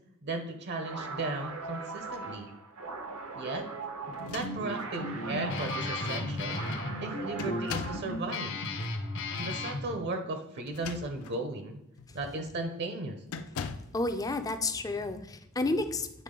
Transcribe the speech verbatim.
than to challenge them consistently. Yet, that proactive effort is essential if liberty is to survive. The subtle work of freedom is ongoing, not instantaneous. Oh, yeah, that's true. And, inex-